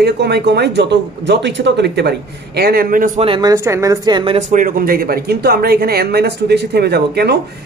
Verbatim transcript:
থেকে কমাই কমাই যত যত ইচ্ছে তত লিখতে পারি, n n minus one n minus two n minus three n minus four এরকম যাইতে পারি, কিন্তু আমরা এখানে n minus two দিয়ে এসে থেমে যাব। কেন?